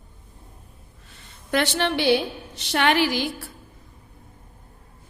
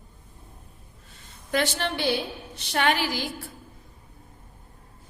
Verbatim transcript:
પ્રશ્ન બે, શારીરિક